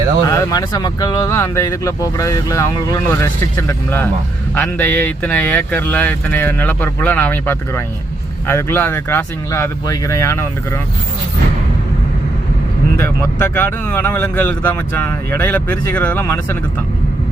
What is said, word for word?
ஏதாவது மனுஷ மக்கள் தான் அந்த இதுக்குள்ள போகக்கூடாது, இதுக்குள்ள அவங்களுக்குள்ள ஒரு ரெஸ்ட்ரிக்ஷன் இருக்கும்ல. அந்த இத்தனை ஏக்கர்ல இத்தனை நிலப்பரப்புல நான் அவங்க பாத்துக்குருவாங்க, அதுக்குள்ள அது கிராசிங்ல அது போய்க்கிறோம், யானை வந்துக்கிறோம். இந்த மொத்த காடும் வனவிலங்குகளுக்கு தான் மச்சான், இடையில பிரிச்சுக்கிறதெல்லாம் மனுஷனுக்கு தான்.